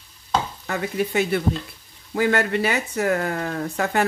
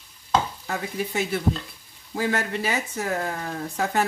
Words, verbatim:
avec les feuilles de briques. Oui, ma البنات, ça fait un